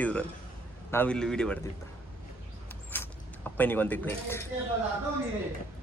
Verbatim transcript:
ಇವರಲ್ಲಿ ನಾವಿಲ್ಲಿ ವಿಡಿಯೋ ಬರ್ತಿದ್ದ ಅಪ್ಪನಿಗೆ ಒಂದು ಗ್ರೇಟ್